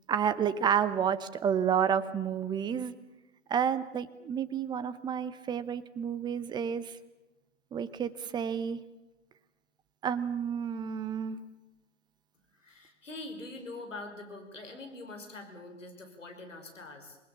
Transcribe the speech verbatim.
I like I watched a lot of movies, and like maybe one of my favorite movies is, we could say, um Hey, do you know about the book? Like, I mean, you must have known this, The Fault in Our Stars.